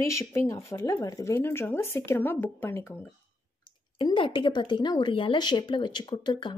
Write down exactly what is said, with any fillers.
Free shipping ஆஃபரில் வருது. வேணுன்றவங்க சீக்கிரமாக புக் பண்ணிக்கோங்க. இந்த அட்டிகை பார்த்திங்கன்னா ஒரு இலை ஷேப்பில் வச்சு கொடுத்துருக்காங்க.